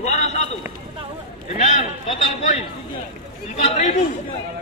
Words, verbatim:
Juara satu dengan total poin empat ribu.